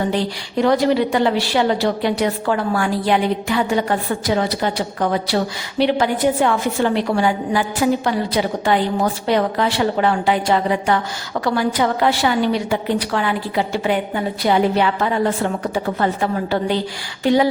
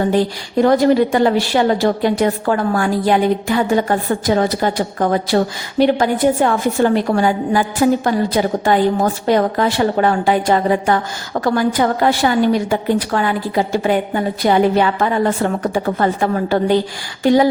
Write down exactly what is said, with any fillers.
ఈరోజు మీరు ఇతరుల విషయాల్లో జోక్యం చేసుకోవడం మానేయాలి. విద్యార్థులు కలిసి వచ్చే రోజుగా చెప్పుకోవచ్చు. మీరు పనిచేసే ఆఫీసులో మీకు నచ్చని పనులు జరుగుతాయి. మోసపోయే అవకాశాలు కూడా ఉంటాయి. జాగ్రత్త. ఒక మంచి అవకాశాన్ని మీరు దక్కించుకోవడానికి గట్టి ప్రయత్నాలు చేయాలి. వ్యాపారాల్లో శ్రమకు తగ్గ ఫలితం ఉంటుంది. పిల్లలు